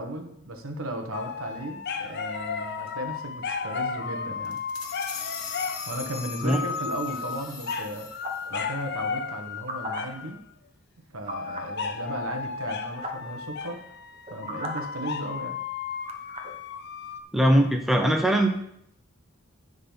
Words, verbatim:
الاول، بس انت لو اتعودت عليه آه، هتلاقي نفسك بتستلذه جدا يعني. وانا كان بالنسبه لي كده في الاول طبعا، بس بعد كده اتعودت على اللي هو العادي، فده بقى العادي بتاعي ان انا بشرب غير سكر، فبقيت بستلذه قوي يعني. لا ممكن فعلا، انا فعلا